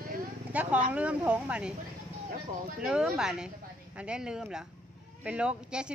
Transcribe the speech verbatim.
เจ้าของลืมถงบ่นี่ลืมบ่นี่อันนี้ลืมเหรอเป็นโรคเจ็ด